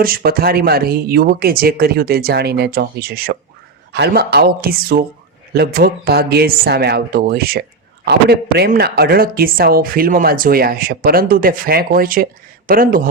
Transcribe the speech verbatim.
વર્ષ પથારીમાં રહી યુવકે જે કર્યું તે જાણીને ચોંકી જશો. હાલમાં આવો કિસ્સો લગભગ ભાગ્યે જ સામે આવતો હોય છે. આપણે પ્રેમના અઢળક કિસ્સાઓ ફિલ્મમાં જોયા હશે, પરંતુ તે ફેક હોય છે. પરંતુ